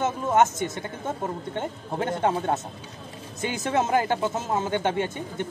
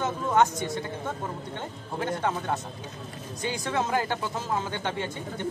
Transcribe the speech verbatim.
গুলো আসছে সেটা কিন্তু আর পরবর্তীকালে হবে না, সেটা আমাদের আশা। সেই হিসেবে আমরা এটা প্রথম আমাদের দাবি আছে যে